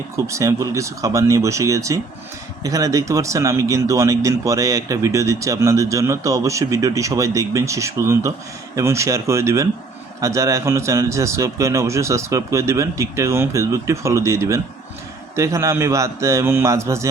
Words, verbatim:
খুব সিম্পল কিছু খাবার নিয়ে বসে গেছি। এখানে দেখতে পাচ্ছেন আমি কিন্তু অনেক দিন পরে একটা ভিডিও দিচ্ছি আপনাদের জন্য, তো অবশ্যই ভিডিওটি সবাই দেখবেন শেষ পর্যন্ত এবং শেয়ার করে দিবেন। আর যারা এখনও চ্যানেলটি সাবস্ক্রাইব করেন অবশ্যই সাবস্ক্রাইব করে দিবেন, টিকটক এবং ফেসবুকটি ফলো দিয়ে দিবেন। তো এখানে আমি ভাত এবং মাছ ভাজি